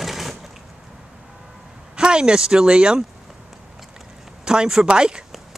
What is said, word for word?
Hi, Mister Liam. Time for bike?